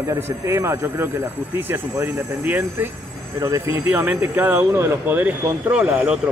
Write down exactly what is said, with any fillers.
Ese tema, yo creo que la justicia es un poder independiente, pero definitivamente cada uno de los poderes controla al otro.